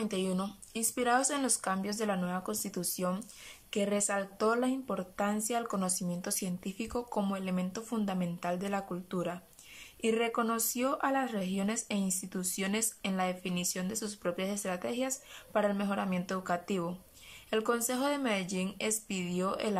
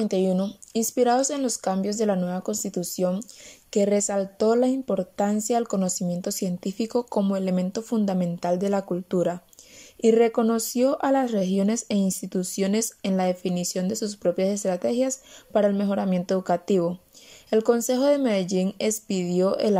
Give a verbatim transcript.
veintiuno, inspirados en los cambios de la nueva Constitución, que resaltó la importancia del conocimiento científico como elemento fundamental de la cultura, y reconoció a las regiones e instituciones en la definición de sus propias estrategias para el mejoramiento educativo. El Consejo de Medellín expidió el